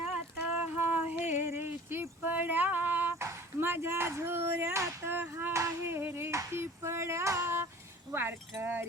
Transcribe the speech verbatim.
आहे रे चिपड्या माझ्या झोऱ्यात आहे रे चिपड्या वारकरी